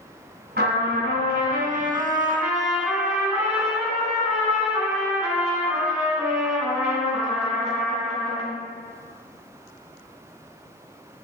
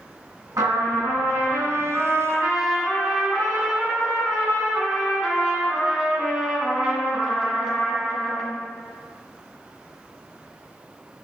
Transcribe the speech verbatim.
(no speech)